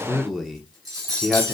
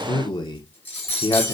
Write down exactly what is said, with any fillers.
Apparently, he had to